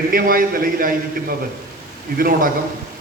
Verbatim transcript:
ഗണ്യമായ നിലയിലായിരിക്കുന്നത് ഇതിനോടകം